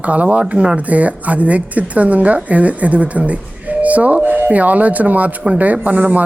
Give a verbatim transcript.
ఒక అలవాటు నాటితే అది వ్యక్తిత్వంగా ఎదుగుతుంది. సో మీ ఆలోచన మార్చుకుంటే పనులు